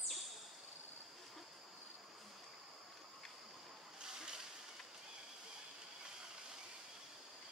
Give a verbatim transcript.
(no speech)